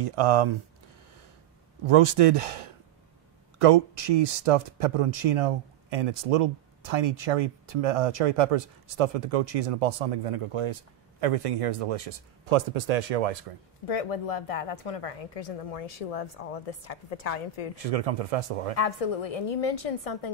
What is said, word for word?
Um, roasted goat cheese stuffed pepperoncino, and it's little tiny cherry uh, cherry peppers stuffed with the goat cheese and a balsamic vinegar glaze. Everything here is delicious, plus the pistachio ice cream. Britt would love that. That's one of our anchors in the morning. She loves all of this type of Italian food. She's going to come to the festival, right? Absolutely. And you mentioned something